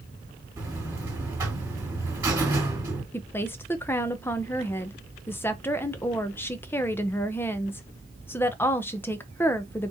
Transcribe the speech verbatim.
He placed the crown upon her head, the scepter and orb she carried in her hands, so that all should take her for the